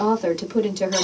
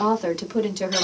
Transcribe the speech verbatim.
author to put into her